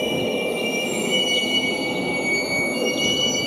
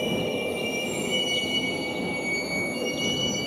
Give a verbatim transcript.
(no speech)